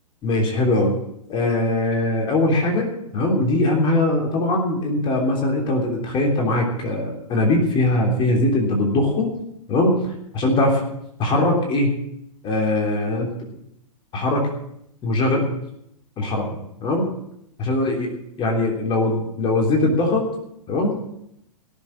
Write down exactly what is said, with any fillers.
ماشي، حلو قوي. آه اول حاجه تمام، ودي اهم حاجه طبعا. انت مثلا انت تخيل انت معاك آه، انابيب فيها فيها زيت، انت بتضخه تمام عشان تعرف تحرك ايه، آه تحرك مشغل الحراره تمام. عشان ي- يعني لو لو الزيت اتضغط تمام